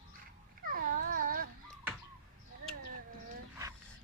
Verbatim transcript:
(no speech)